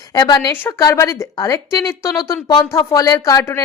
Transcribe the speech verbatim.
এবার নেশা কারবারিদের আরেকটি নিত্য নতুন পন্থা, ফলের কার্টুনের